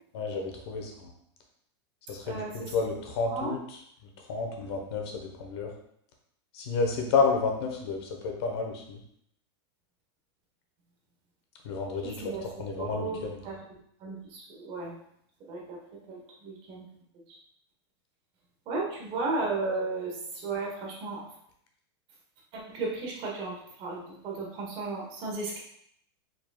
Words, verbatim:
Ouais, j'avais trouvé ça. Ça serait du Ah, coup, c'est tu vois, le trente ça. août, le trente ou le vingt-neuf, ça dépend de l'heure. Si c'est tard, le vingt-neuf, ça, doit- ça peut être pas mal aussi. Le Et vendredi, tu vois, puis, euh, tant qu'on c'est est vraiment le trop week-end. tard le samedi soir. Ouais, c'est vrai qu'après, t'as tout le week-end. Ouais, tu vois, euh, c'est- ouais, franchement, avec le prix, je crois que j'ai envie de, de- de prendre sans, sans escale.